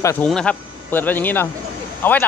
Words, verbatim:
ปากถุงนะครับเปิดไว้อย่างนี้เนาะเอาไว้